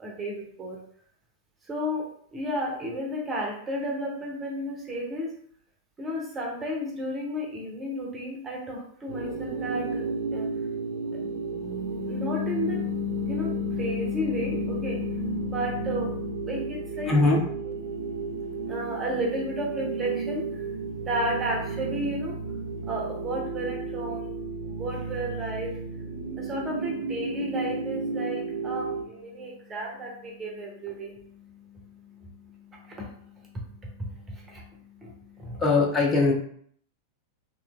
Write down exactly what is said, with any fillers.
a day before. So yeah, even the character development, when you say this, you know, sometimes during my evening routine, I talk to myself that uh, not in that, you know, crazy way, okay, but uh, like it's like Mm-hmm. uh, a little bit of reflection that actually, you know, uh, what went wrong, what were right. A sort of like daily life is like a mini exam that we give every day. Uh, I can